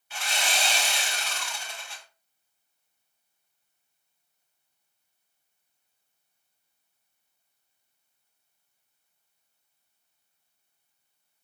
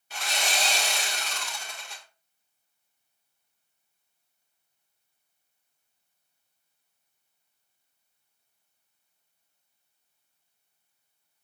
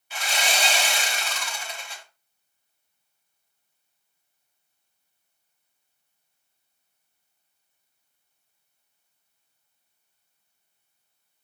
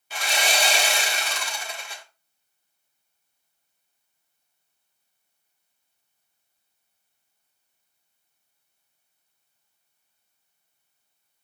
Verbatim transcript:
(no speech)